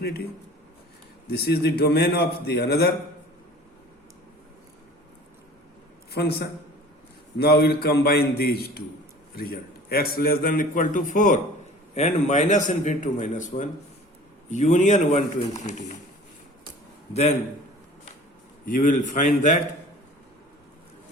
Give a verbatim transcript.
This is the domain of the another function. Now we will combine these two result. X less than or equal to four and minus infinity to minus one, union one to infinity. Then you will find that